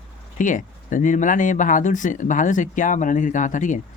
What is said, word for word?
ठीक है। तो निर्मला ने बहादुर से बहादुर से क्या बनाने के लिए कहा था, ठीक है।